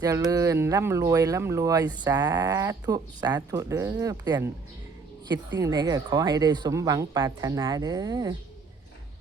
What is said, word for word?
เจริญร่ำรวยร่ำรวยสาธุสาธุเด้อเพื่อนคิดสิ่งใดก็ขอให้ได้สมหวังปรารถนาเด้อ